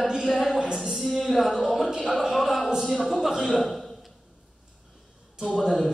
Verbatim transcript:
هذه إلهي وحسسين هذا الأمر كي الله حولها وسينا كم بخيلة توبة